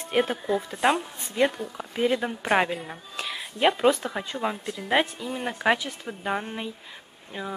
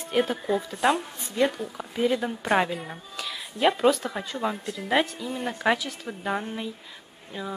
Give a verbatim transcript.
Это кофта, там цвет передан правильно. Я просто хочу вам передать именно качество данной